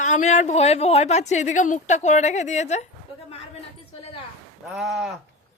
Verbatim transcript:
আমি আর ভয় ভয় পাচ্ছি, এদিকে মুখটা করে রেখে দিয়েছে। তোকে মারবে না, তুই চলে যা।